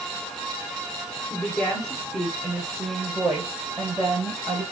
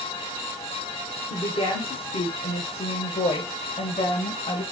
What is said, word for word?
He began to speak in a singing voice, and then, out of